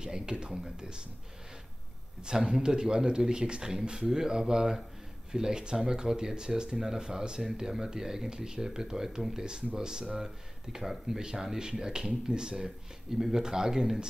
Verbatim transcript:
eingedrungen dessen. Jetzt sind hundert Jahre natürlich extrem viel, aber vielleicht sind wir gerade jetzt erst in einer Phase, in der wir die eigentliche Bedeutung dessen, was äh, die quantenmechanischen Erkenntnisse im übertragenen